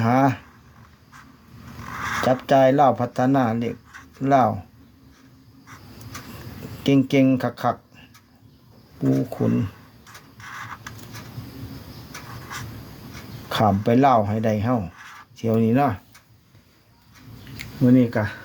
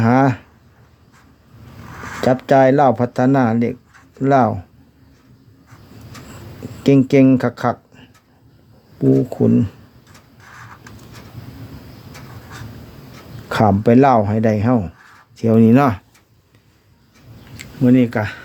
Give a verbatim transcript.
หาจับจ่ายเล่าพัฒนาเด็กเล่าเก่งๆคักๆปูขุนขามไปเล่าให้ได้เฮ้าเที่ยวนี้เนาะมื้อนี้ก็